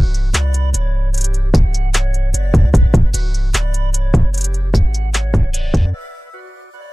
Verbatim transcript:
(no speech)